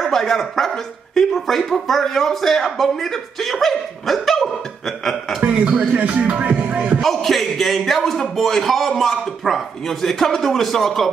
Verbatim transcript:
Everybody got a preference. He prefer, he prefer, you know what I'm saying? I'm both need it to your race. Let's do it. Okay, gang, that was the boy Hallmark the Prophet. You know what I'm saying? Coming through with a song called